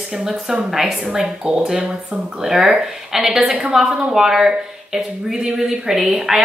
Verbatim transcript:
Skin looks so nice and like golden with some glitter, and it doesn't come off in the water. It's really, really pretty. I